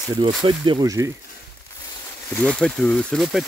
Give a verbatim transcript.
Ça doit pas être dérogé. Ça doit pas être, ça doit pas être